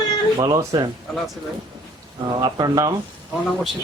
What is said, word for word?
ভালো আছেন? ভালো আছি ভাই। আপনার নাম? আমার নাম